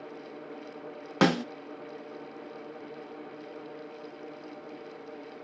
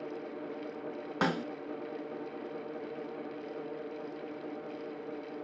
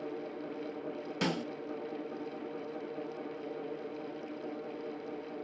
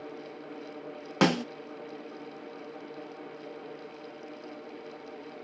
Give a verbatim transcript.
(no speech)